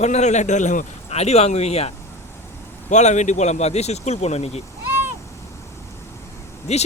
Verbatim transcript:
ஒரு நேரம் விளையாட்டு வரலாம், அடி வாங்குவீங்க. போகலாம், வீட்டுக்கு போகலாம்ப்பா. தீஷு ஸ்கூல் போகணும் இன்னைக்கு.